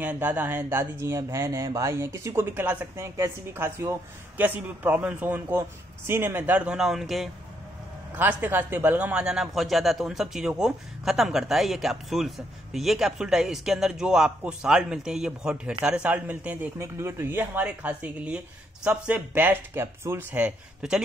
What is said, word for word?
हैं, दादा हैं, दादी जी हैं, बहन हैं, भाई हैं, किसी को भी खिला सकते हैं। कैसी भी खांसी हो, कैसी भी प्रॉब्लम्स हो, उनको सीने में दर्द होना, उनके खांसते खांसते बलगम आ जाना बहुत ज़्यादा, तो उन सब चीज़ों को ख़त्म करता है ये कैप्सूल्स। तो ये कैप्सूल इसके अंदर जो आपको साल्ट मिलते हैं, ये बहुत ढेर सारे साल्ट मिलते हैं देखने के लिए। तो ये हमारे खांसी के लिए सबसे बेस्ट कैप्सूल्स है। तो चलिए